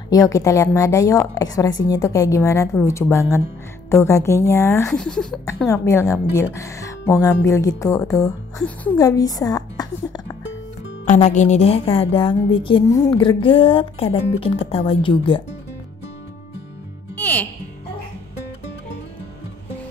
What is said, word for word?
Yuk kita lihat Mada yuk, ekspresinya tuh kayak gimana tuh, lucu banget. Tuh kakinya ngambil-ngambil, mau ngambil gitu tuh, nggak bisa. Anak ini deh kadang bikin greget, kadang bikin ketawa juga. Nih.